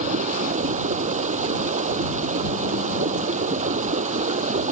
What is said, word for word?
(no speech)